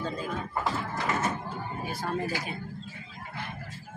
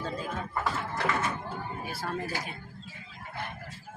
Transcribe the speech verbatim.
देखें, ये सामने देखें।